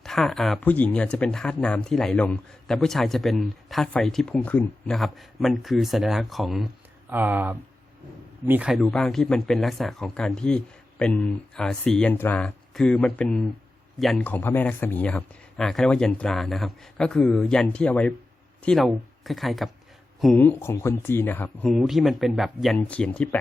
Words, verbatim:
ถ้าผู้หญิงเนี่ยจะเป็นธาตุน้ำที่ไหลลงแต่ผู้ชายจะเป็นธาตุไฟที่พุ่งขึ้นนะครับมันคือสัญลักษณ์ของมีใครรู้บ้างที่มันเป็นลักษณะของการที่เป็นสียันตราคือมันเป็นยันของพระแม่ลักษมีครับอ่าเขาเรียกว่ายันตรานะครับก็คือยันที่เอาไว้ที่เราคล้ายๆกับหูของคนจีนนะครับหูที่มันเป็นแบบยันเขียนที่แปะ